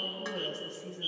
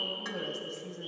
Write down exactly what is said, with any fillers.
Cool as the season